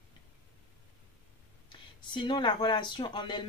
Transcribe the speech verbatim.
Sinon, la relation en elle-même